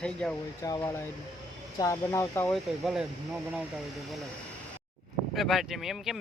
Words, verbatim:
થઈ ગયા હોય ચા વાળા ચા બનાવતા હોય તો ભલે, ન બનાવતા હોય તો ભલે. એ ભાઈ એમ કેમ